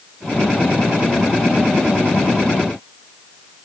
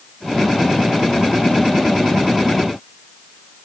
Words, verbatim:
(no speech)